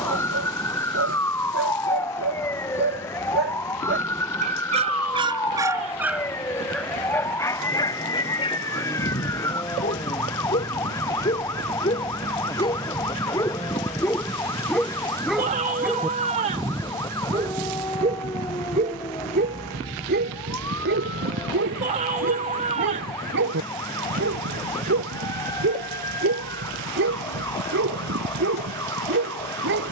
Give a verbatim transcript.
(no speech)